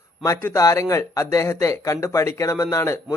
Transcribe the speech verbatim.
മറ്റു താരങ്ങൾ അദ്ദേഹത്തെ കണ്ടു പഠിക്കണമെന്നാണ്